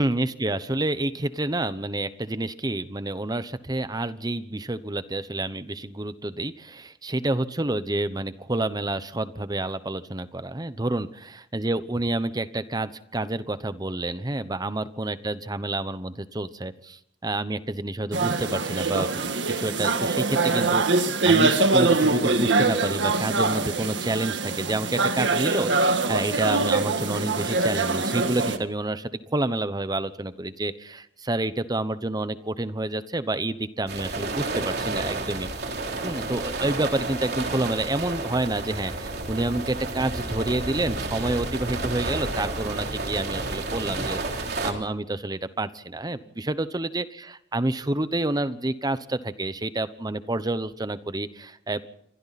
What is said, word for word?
হুম, নিশ্চয়ই। আসলে এই ক্ষেত্রে না মানে একটা জিনিস কি মানে উনার সাথে আর যেই বিষয়গুলাতে আসলে আমি বেশি গুরুত্ব দেই, সেটা হচ্ছে হলো যে মানে খোলামেলা সৎভাবে আলাপ আলোচনা করা। হ্যাঁ? ধরুন যে উনি আমাকে একটা কাজ কাজের কথা বললেন, হ্যাঁ? বা আমার কোনো একটা ঝামেলা আমার মধ্যে চলছে। আ আমি একটা জিনিস হয়তো বুঝতে পারছি না বা কিছু একটা তো সেক্ষেত্রে কিন্তু This আমি কোনো কিছু যদি বুঝতে না পারি বা কাজের মধ্যে কোনো চ্যালেঞ্জ থাকে যে আমাকে একটা কাজ দিল, হ্যাঁ, এটা আমি আমার জন্য অনেক বেশি চ্যালেঞ্জিং। সেগুলো কিন্তু আমি উনার সাথে খোলামেলাভাবে আলোচনা করি যে, "স্যার এইটা তো আমার জন্য অনেক কঠিন হয়ে যাচ্ছে বা এই দিকটা আমি আসলে বুঝতে পারছি না একদমই।" হুম? তো এই ব্যাপারে কিন্তু একদম খোলামেলা। এমন হয় না যে হ্যাঁ, উনি আমাকে একটা কাজ ধরিয়ে দিলেন, সময় অতিবাহিত হয়ে গেল, তারপর উনাকে গিয়ে আমি আসলে বললাম যে, আম আমি তো আসলে এটা পারছি না। হ্যাঁ? বিষয়টা হচ্ছে হলো যে আমি শুরুতেই উনার যে কাজটা থাকে সেইটা মানে পর্যালোচনা করি। অ্যা